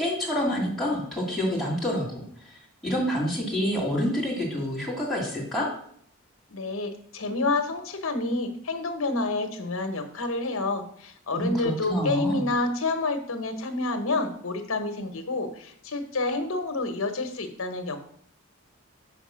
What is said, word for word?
게임처럼 하니까 더 기억에 남더라고. 이런 방식이 어른들에게도 효과가 있을까? 네, 재미와 성취감이 행동 변화에 중요한 역할을 해요. 음, 어른들도 그렇구나. 게임이나 체험 활동에 참여하면 몰입감이 생기고 실제 행동으로 이어질 수 있다는 연